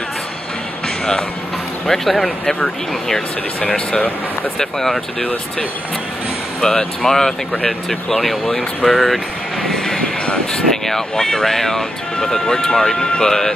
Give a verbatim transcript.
Um, we actually haven't ever eaten here at City Center, so that's definitely on our to-do list too. But tomorrow I think we're heading to Colonial Williamsburg, uh, just hang out, walk around. We both have to work tomorrow evening, but